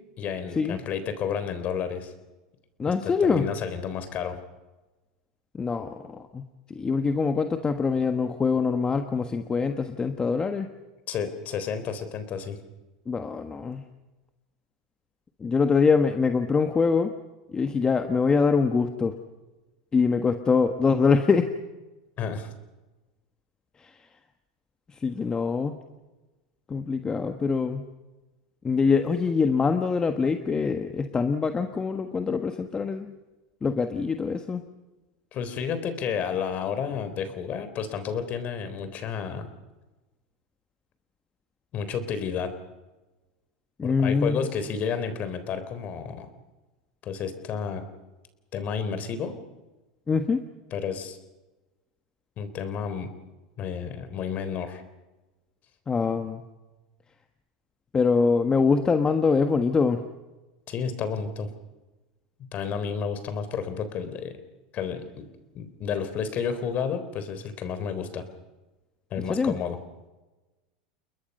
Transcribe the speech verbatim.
Ya en, en Sí. Play te cobran en dólares. ¿No, en Este termina serio? saliendo más caro. No. Sí, porque como cuánto está promediando un juego normal, como cincuenta setenta dólares. Se- sesenta, setenta, sí. No, no. Yo el otro día me, me compré un juego y dije, ya, me voy a dar un gusto. Y me costó dos dólares. Ah, Así que no, complicado, pero... y- oye, ¿y el mando de la Play que es tan bacán como lo, cuando lo presentaron? el- Los gatillos y todo eso. Pues fíjate que a la hora de jugar, pues tampoco tiene mucha, mucha utilidad. Por- Hay Mm, juegos que sí llegan a implementar como, pues, este tema inmersivo, ujú. pero es un tema mm, eh, muy menor. Ah, pero me gusta el mando, es bonito. Sí, está bonito. También a mí me gusta más, por ejemplo, que el de, que el de, de los plays que yo he jugado, pues es el que más me gusta, el ¿En más serio? cómodo.